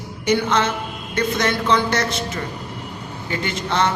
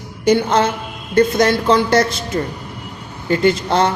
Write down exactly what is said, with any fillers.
in a different context. It is a